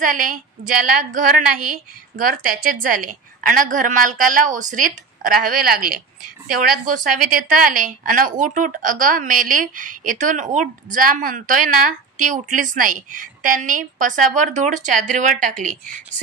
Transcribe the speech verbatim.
झाले, ज्याला घर नाही घर त्याचेच झाले आणि घरमालकाला ओसरीत राहावे लागले. तेवढ्यात गोसावी तेथं आले आणि उठ उठ अगं मेली, इथून उठ जा म्हणतोय ना. ती उठलीच नाही. त्यांनी पसाभर धूळ चादरीवर टाकली.